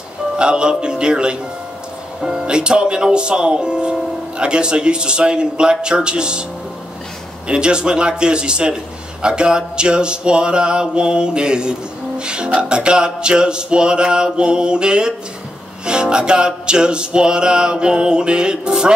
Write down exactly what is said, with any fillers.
I loved him dearly. He taught me an old song I guess they used to sing in black churches, and it just went like this. He said, I got just what I wanted. I got just what I wanted. I got just what I wanted from